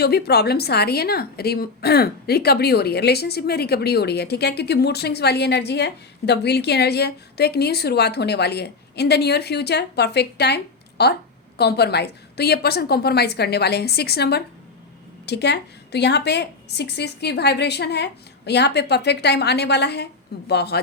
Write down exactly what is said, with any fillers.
जो भी प्रॉब्लम्स आ रही है ना, रिकवरी हो रही है, रिलेशनशिप में रिकवरी हो रही है, ठीक है, क्योंकि मूड स्विंग्स वाली एनर्जी है, द व्हील की एनर्जी है, तो एक न्यू शुरुआत होने वाली है in the near future, perfect time और कॉम्प्रोमाइज़। तो ये पर्सन कॉम्प्रोमाइज़ करने वाले हैं, सिक्स नंबर, ठीक है। तो यहाँ पे सिक्स सिक्स की वाइब्रेशन है, यहाँ पे परफेक्ट टाइम आने वाला है, बहुत